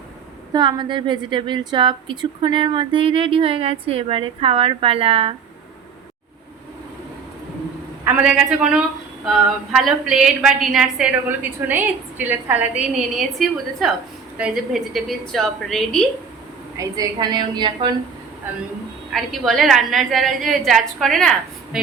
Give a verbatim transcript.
তো আমাদের vegetable chop কিছুক্ষণের মধ্যেই রেডি হয়ে গেছে, এবারে খাওয়ার পালা। আমাদের কাছে কোনো ভালো প্লেট বা ডিনার সেট ওগুলো কিছু নেই, স্টিলের থালাতেই নিয়ে নিয়েছি, বুঝেছ? তো এই যে ভেজিটেবিল চপ রেডি। এই যে এখানে উনি এখন আর কি বলে রান্নার যারা যে জাজ করে না